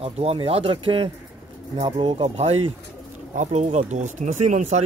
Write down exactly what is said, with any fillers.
और दुआ में याद रखें। मैं आप लोगों का भाई, आप लोगों का दोस्त नसीम अंसारी।